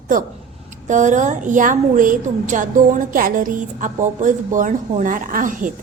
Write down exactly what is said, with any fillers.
तर यामुळे तुमच्या दोन कॅलरीज आपोआपच बर्न होणार आहेत.